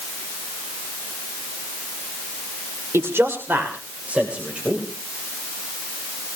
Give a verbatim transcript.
It's just that, said Sir Richmond.